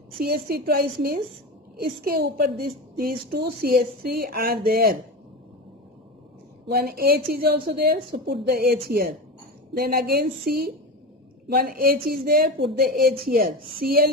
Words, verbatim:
C H three twice means इसके ऊपर this these two C H three are there. One H is also there, so put the H here. Then again C, one H is there, put the H here. Cl